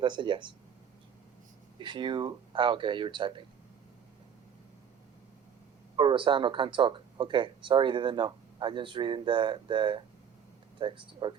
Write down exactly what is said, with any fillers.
That's a yes. If you, ah, okay, you're typing. Oh, Rosano can't talk. Okay, sorry, didn't know. I'm just reading the, the text. Okay.